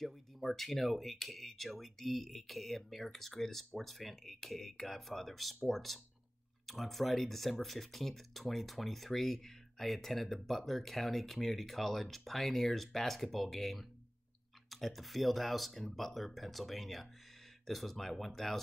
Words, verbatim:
Joey DiMartino, a k a. Joey D, a k a. America's Greatest Sports Fan, a k a. Godfather of Sports. On Friday, December fifteenth, twenty twenty-three, I attended the Butler County Community College Pioneers basketball game at the Fieldhouse in Butler, Pennsylvania. This was my one thousand